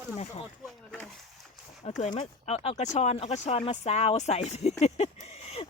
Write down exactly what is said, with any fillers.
เอาถ้วยมาด้วยเอาถ้วยมาเอาเอากระชอนเอากระชอนมาซาวใส่